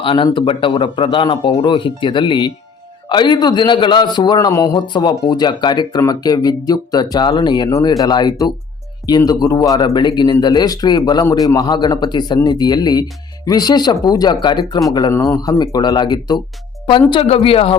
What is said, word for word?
ಅನಂತ್ ಭಟ್ ಅವರ ಪ್ರಧಾನ ಪೌರೋಹಿತ್ಯದಲ್ಲಿ ಐದು ದಿನಗಳ ಸುವರ್ಣ ಮಹೋತ್ಸವ ಪೂಜಾ ಕಾರ್ಯಕ್ರಮಕ್ಕೆ ವಿದ್ಯುಕ್ತ ಚಾಲನೆಯನ್ನು ನೀಡಲಾಯಿತು. ಇಂದು ಗುರುವಾರ ಬೆಳಗಿನಿಂದಲೇ ಶ್ರೀ ಬಲಮುರಿ ಮಹಾಗಣಪತಿ ಸನ್ನಿಧಿಯಲ್ಲಿ ವಿಶೇಷ ಪೂಜಾ ಕಾರ್ಯಕ್ರಮಗಳನ್ನು ಹಮ್ಮಿಕೊಳ್ಳಲಾಗಿತ್ತು. ಪಂಚಗವ್ಯ